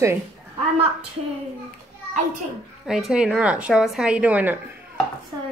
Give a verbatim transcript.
Two. I'm up to eighteen. eighteen, alright. Show us how you're doing it. So